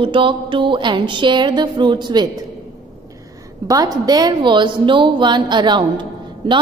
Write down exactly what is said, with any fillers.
to talk to and share the fruits with. But there was no one around.